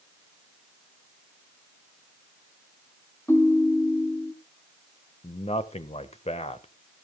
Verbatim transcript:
Nothing like that.